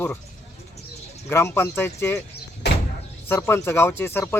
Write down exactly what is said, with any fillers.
ग्रामपंचायतचे सरपंच, गावचे सरपंच